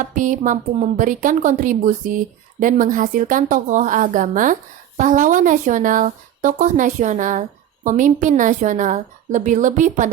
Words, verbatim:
tapi mampu memberikan kontribusi dan menghasilkan tokoh agama, pahlawan nasional, tokoh nasional, pemimpin nasional, lebih-lebih pada